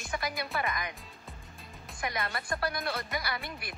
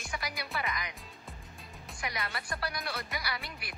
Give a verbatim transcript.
sa kanyang paraan. Salamat sa panonood ng aming video.